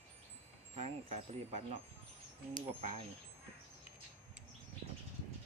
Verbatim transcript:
ทางสายปฏิบัติเนาะนี่ว่าปลา